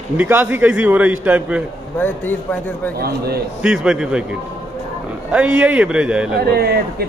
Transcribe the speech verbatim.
निकासी कैसी हो रही है इस टाइम पे? भाई तीस पैंतीस पैकेट। तीस पैंतीस पैकेट यही एवरेज है लगभग।